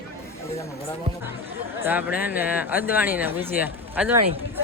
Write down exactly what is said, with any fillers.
તો આપણે હે ને અદવાણીને પૂછીએ. અદવાણી